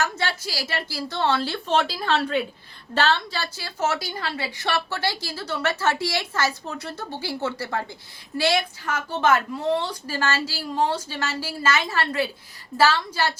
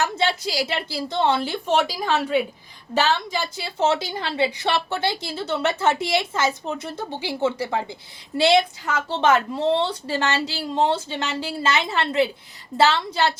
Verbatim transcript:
দাম যাচ্ছে এটার কিন্তু অনলি ফোরটিন হান্ড্রেড, দাম যাচ্ছে ফোরটিন হান্ড্রেড। সবকটাই কিন্তু তোমরা থার্টি এইট সাইজ পর্যন্ত বুকিং করতে পারবে। Next হাকোবার, most demanding most demanding nine hundred, দাম যাচ্ছে